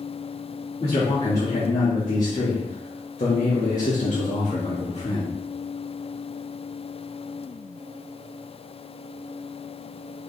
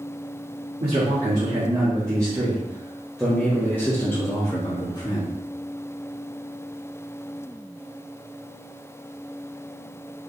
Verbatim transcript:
Mister Hawkins would have none but these three, though neighborly assistance was offered by little friend.